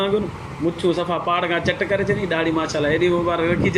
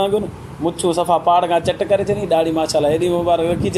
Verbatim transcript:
मुच्छू सफ़ा पहाड़ का चट करे छॾी दाढ़ी माशाल्लाह हेॾी मुबारक रखी।